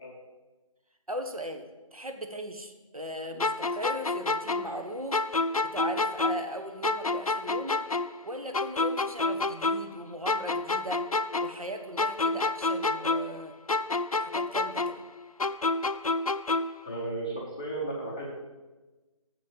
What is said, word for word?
أول سؤال، تحب تعيش آآ مستقر في روتين معروف بتعرف على أول يومك وآخر يومك، والّا كل يوم في شغف جديد ومغامرة جديدة والحياة كلها كده أكشن و وحاجات جامدة كده؟ آآ شخصيًا لأ باحب